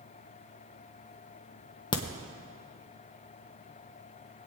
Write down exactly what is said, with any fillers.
(no speech)